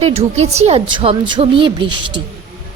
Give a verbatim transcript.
ঢুকেছি আর ঝমঝমিয়ে বৃষ্টি।